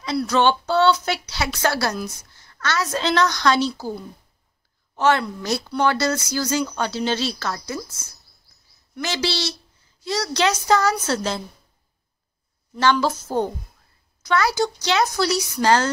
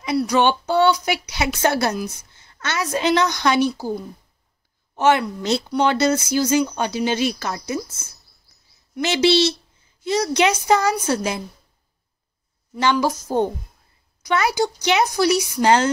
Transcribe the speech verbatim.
and draw perfect hexagons as in a honeycomb, or make models using ordinary cartons? Maybe you'll guess the answer then. Number four. Try to carefully smell